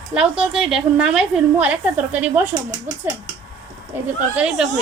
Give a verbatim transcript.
লাউ তরকারিটা এখন নামাই ফেলবো আর একটা তরকারি বসাবো, বুঝছেন? এই যে তরকারিটা